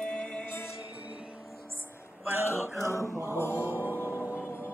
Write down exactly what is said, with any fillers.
Welcome home.